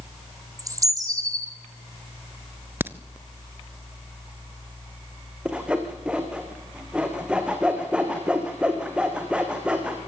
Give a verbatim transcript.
(no speech)